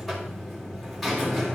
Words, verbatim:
(no speech)